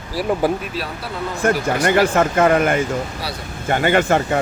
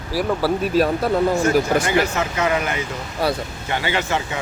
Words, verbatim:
ಎಲ್ಲೋ ಬಂದಿದೆಯಾ ಅಂತ ನನ್ನ ಜನಗಳ ಸರ್ಕಾರ ಅಲ್ಲ ಇದು. ಹಾಂ ಸರ್, ಜನಗಳ ಸರ್ಕಾರ